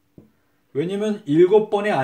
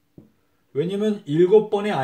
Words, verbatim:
왜냐면 일곱 번의